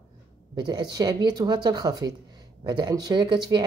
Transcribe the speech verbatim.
بدأت شعبيتها تنخفض بعد أن شاركت في